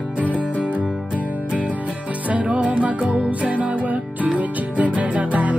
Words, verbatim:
I set all my goals and I worked to achieve them in a battle.